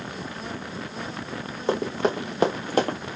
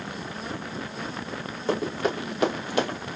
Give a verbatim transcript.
(no speech)